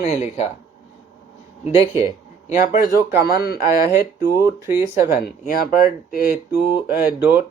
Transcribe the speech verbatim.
नहीं लिखा। देखिए यहाँ पर जो कॉमन आया है टू थ्री सेवन, यहाँ पर टू दो